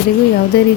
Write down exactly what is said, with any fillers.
ಎಲ್ಲರಿಗೂ ಯಾವುದೇ ರೀತಿ